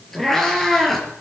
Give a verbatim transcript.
(no speech)